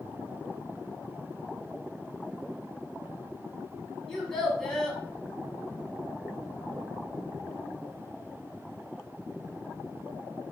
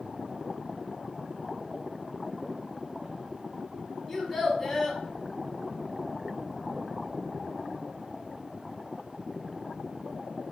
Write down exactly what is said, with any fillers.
You go, girl.